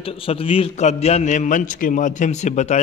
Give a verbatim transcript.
सतवीर कादयान ने मंच के माध्यम से बताया